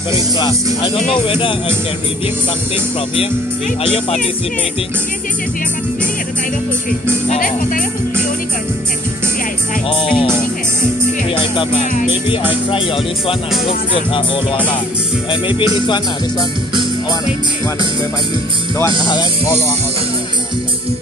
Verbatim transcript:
Very class. I don't know whether I can redeem something from here. Are you participating? Yes, yes, yes. We are participating at the Tiger Food Street. So oh. then for Tiger Food Street, you only can choose three items. Oh. And you only can three, three items. Item, uh. Maybe I try your this one. Uh. Looks good. Uh, oh, uh, and maybe this one. Uh. This one. One. One. One. The one. Uh, all, all, all.